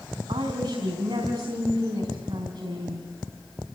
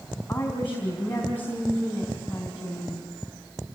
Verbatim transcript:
I wish we'd never seen Phoenix, cried Jane.